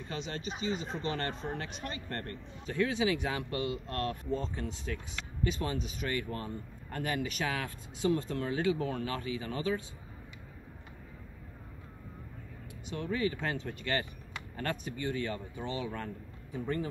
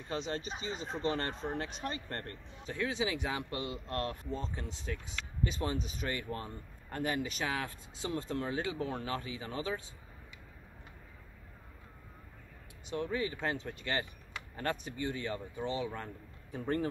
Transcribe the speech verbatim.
because I just use it for going out for a next hike maybe. So here's an example of walking sticks. This one's a straight one, and then the shaft, some of them are a little more knotty than others. So it really depends what you get, and that's the beauty of it, they're all random. You can bring them